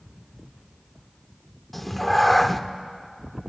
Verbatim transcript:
(no speech)